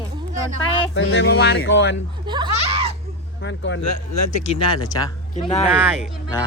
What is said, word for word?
โดนไปไปเมื่อวานก่อนเมื่อวานก่อนแล้วแล้วจะกินได้เหรอจ๊ะกินได้